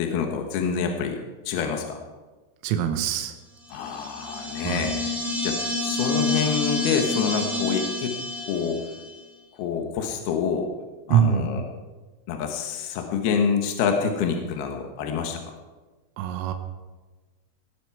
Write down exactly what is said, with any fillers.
ていくのと全然やっぱり違いますか？違います。ああ、ねえ。じゃあ、その辺で、そのなんかこう、え結構、こう、コストを、あの、うん。なんか削減したテクニックなどありましたか？ああ。